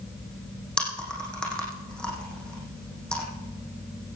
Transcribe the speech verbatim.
(no speech)